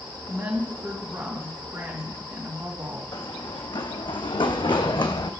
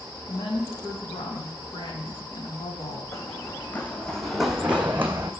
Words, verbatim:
Men prefer rum, brandy, and above all,